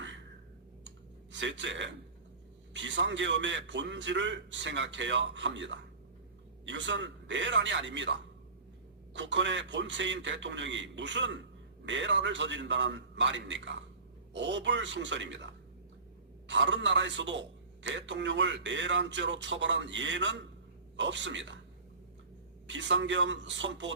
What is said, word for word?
셋째, 비상계엄의 본질을 생각해야 합니다. 이것은 내란이 아닙니다. 국헌의 본체인 대통령이 무슨 내란을 저지른다는 말입니까? 어불성설입니다. 다른 나라에서도 대통령을 내란죄로 처벌한 예는 없습니다. 비상계엄 선포